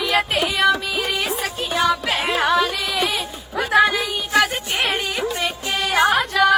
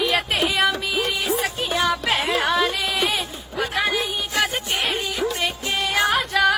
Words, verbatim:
ਅਤੇ ਅਮੀਰੀ ਸਕੀਆਂ ਭੈਣਾਂ ਨੇ, ਪਤਾ ਨਹੀਂ ਕਦ ਕਿਹੜੀ ਪੇਕੇ ਆ ਜਾ